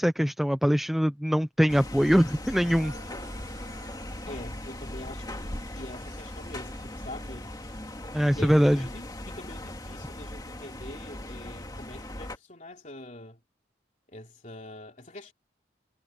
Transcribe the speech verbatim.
Essa é a questão. A Palestina não tem apoio nenhum. É, eu também acho que é essa questão mesmo, sabe? É, isso é verdade. Fica meio difícil da gente entender é, como é que vai funcionar essa, essa, essa questão